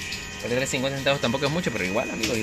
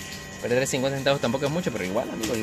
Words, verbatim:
Pero cincuenta centavos tampoco es mucho, pero igual, amigos.